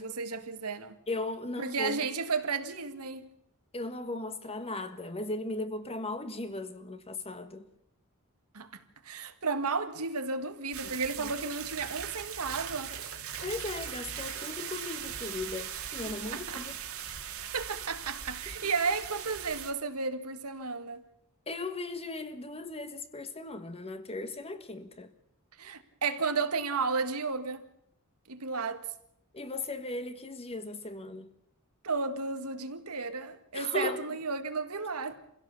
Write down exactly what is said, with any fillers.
vocês já fizeram? Eu não Porque vou, a gente foi pra Disney. eu não vou mostrar nada, mas ele me levou pra Maldivas no ano passado. Pra Maldivas, eu duvido, porque ele falou que não tinha um centavo. Pois é, gastou tudo comigo, querida. E eu não muito. E aí, quantas vezes você vê ele por semana? Eu vejo ele duas vezes por semana, na terça e na quinta. É quando eu tenho aula de yoga e pilates. E você vê ele que dias na semana? Todos, o dia inteiro. Exceto no yoga e no pilates.